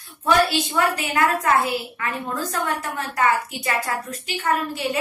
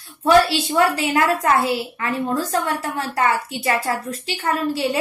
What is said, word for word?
फळ ईश्वर देणारच आहे आणि म्हणून समर्थ म्हणतात की ज्याच्या दृष्टी खालून गेले